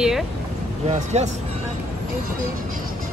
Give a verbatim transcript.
Here? Yes, yes. Okay.